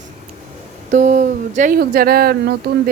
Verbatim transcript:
তো যাই হোক, যারা নতুন